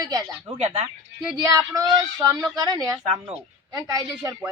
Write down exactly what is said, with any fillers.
કહેતા શું કહેતા કે જે આપણો સામનો કરે ને સામનો એ કાયદેસર